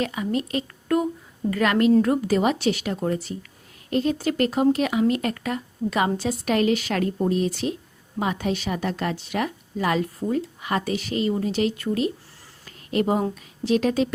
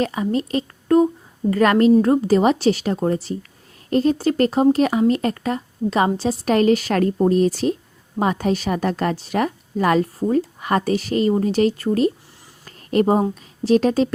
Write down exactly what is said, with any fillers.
আমি একটু গ্রামীণ রূপ দেওয়ার চেষ্টা করেছি। এক্ষেত্রে পেখমকে আমি একটা গামছা স্টাইলের শাড়ি পরিয়েছি, মাথায় সাদা গাজরা, লাল ফুল, হাতে সেই অনুযায়ী চুড়ি, এবং যেটাতে